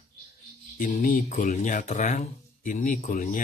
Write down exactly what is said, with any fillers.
Ini goalnya terang, ini goalnya